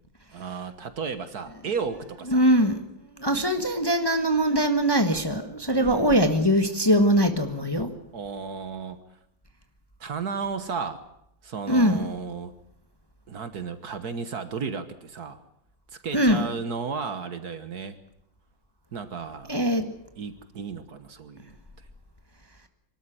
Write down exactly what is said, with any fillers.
あー例えばさ、絵を置くとかうさ。ん。あ、それ全然何の問題もないでしょ。それは大家に言う必要もないと思うよ。おー棚をさ、そうん。の、なんていうんだろう、壁にさ、ドリル開けてさ、つけちゃうのはあれだよね。なんか、えーいい、いいのかな、そういうのって。